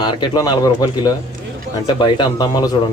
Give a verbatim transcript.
మార్కెట్లో నలభై రూపాయలు కిలో, అంటే బయట అంత అమ్మాలో చూడండి.